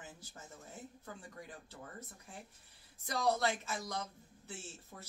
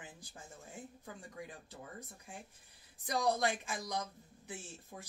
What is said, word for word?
orange, by the way, from the Great Outdoors, okay? So, like, I love the Fortune